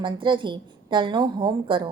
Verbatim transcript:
મંત્રથી તલનો home કરો.